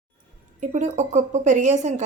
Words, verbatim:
ఇప్పుడు ఒక కప్పు పెరుగు వేసాం